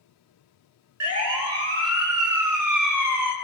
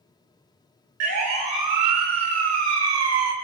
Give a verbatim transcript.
(no speech)